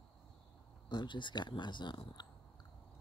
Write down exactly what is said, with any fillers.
I just got my zone.